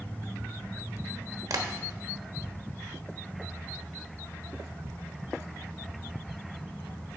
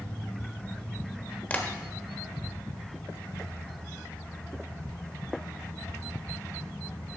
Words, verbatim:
(no speech)